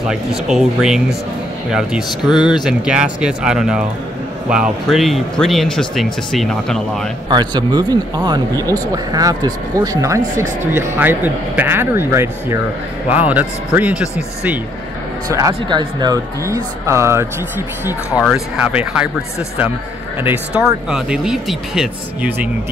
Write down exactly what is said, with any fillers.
Like these O-rings, we have these screws and gaskets, I don't know. Wow, pretty pretty interesting to see, not gonna lie. All right, so moving on, we also have this Porsche nine sixty-three hybrid battery right here. Wow, that's pretty interesting to see. So as you guys know, these uh, G T P cars have a hybrid system, and they start, uh, they leave the pits using the